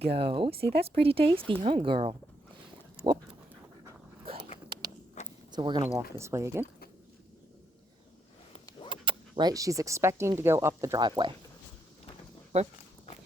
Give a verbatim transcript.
go. See, that's pretty tasty, huh, girl? Whoop. Okay. So we're going to walk this way again. Right? She's expecting to go up the driveway. Okay.